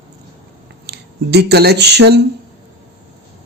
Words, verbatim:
The collection